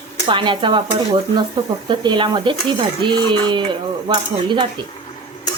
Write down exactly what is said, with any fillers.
पाण्याचा वापर होत नसतो, फक्त तेलामध्येच ही भाजी वाफवली जाते.